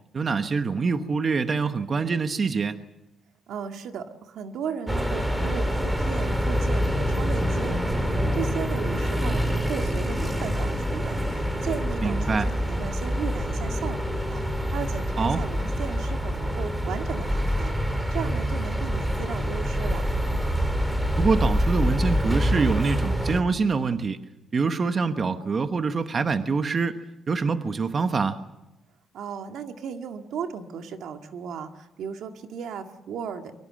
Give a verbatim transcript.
有哪些容易忽略但又很关键的细节？呃，是的，很多人就会图片附件超细节，这些呢有时候会觉得太早出的。建议保明白。存前呢，先预览一下效果，还要检查一下好，文件是否能够完整的打开，这样呢就能避免资料丢失了。如果导出的文件格式有那种兼容性的问题，比如说像表格或者说排版丢失，有什么补救方法？哦，那你可以用多种格式导出啊，比如说 P D F、Word、